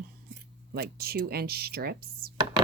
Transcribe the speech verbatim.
like two inch strips.